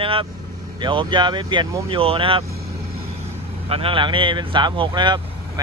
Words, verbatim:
นะครับเดี๋ยวผมจะไปเปลี่ยนมุมอยู่นะครับคันข้างหลังนี่เป็นสามหกนะครับ